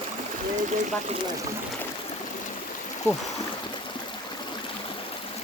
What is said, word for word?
এই যে বাকিগুলো আছে।